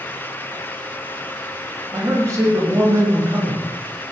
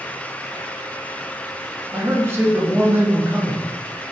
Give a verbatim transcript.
I heard you say the war men were coming.